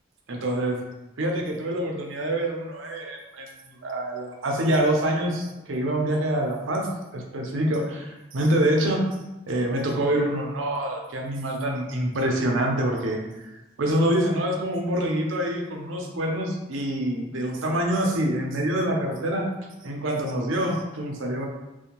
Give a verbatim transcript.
Entonces, fíjate que tuve la oportunidad de ver uno en- en- al- hace ya dos años que iba a un viaje a La Paz, específicamente, de hecho, eh, me tocó ver uno, no, qué animal tan impresionante, porque pues uno dice, no, es como un borreguito ahí con unos cuernos y de un tamaño así, en medio de la carretera, en cuanto nos vio, pum, salió.